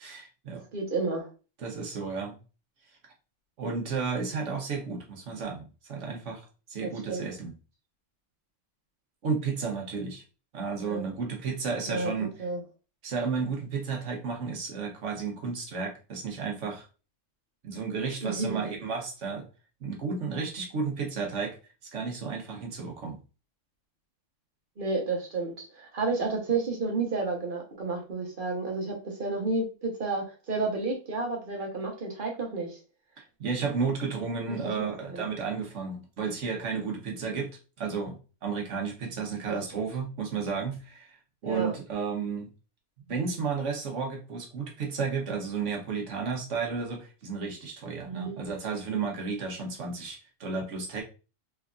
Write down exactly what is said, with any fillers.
Ja, Das geht immer. das ist so, ja. Und äh, ist halt auch sehr gut, muss man sagen. Ist halt einfach sehr Das gutes stimmt. Essen. Und Pizza natürlich. Also eine Ja, gute Pizza ist ja ja schon, gut, ja. ich sage immer, einen guten Pizzateig machen ist äh, quasi ein Kunstwerk. Das ist nicht einfach so ein Gericht, was du mal Mhm. eben machst. Da, einen guten, richtig guten Pizzateig ist gar nicht so einfach hinzubekommen. Nee, das stimmt. Habe ich auch tatsächlich noch nie selber gena- gemacht, muss ich sagen. Also ich habe bisher noch nie Pizza selber belegt, ja, aber selber gemacht, den Teig noch nicht. Ja, ich habe notgedrungen Müsste ich mal äh, probieren. damit angefangen, weil es hier keine gute Pizza gibt. Also amerikanische Pizza ist eine Okay. Katastrophe, muss man sagen. Ja, Und ähm, wenn es mal ein Restaurant gibt, wo es gute Pizza gibt, also so Neapolitaner-Style oder so, die sind richtig teuer, ne? Mhm. Also da zahlst du für eine Margarita schon zwanzig Dollar plus Tech.